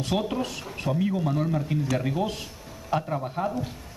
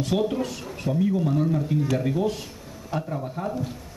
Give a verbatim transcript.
Nosotros, su amigo Manuel Martínez Garrigós, ha trabajado